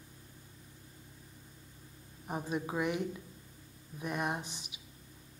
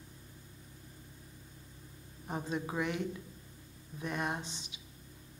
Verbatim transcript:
of the great, vast